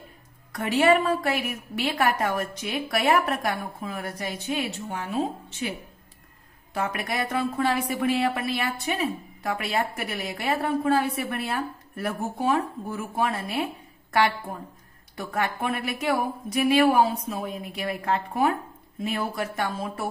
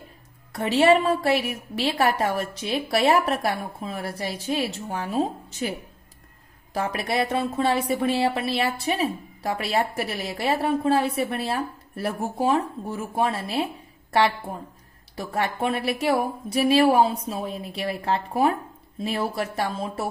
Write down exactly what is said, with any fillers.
ઘડિયાળમાં કઈ રીતે બે કાંટા વચ્ચે કયા પ્રકારનો ખૂણો રચાય છે એ જોવાનું છે। તો આપણે કયા ત્રણ ખૂણા વિશે ભણ્યા આપણને યાદ છે ને? તો આપણે યાદ કરી લઈએ કયા ત્રણ ખૂણા વિશે ભણ્યા? લઘુકોણ, ગુરુકોણ અને કાટકોણ। તો કાટકોણ એટલે કેવો? જે નેવું અંશનો હોય એને કહેવાય કાટકોણ। નેવું કરતા મોટો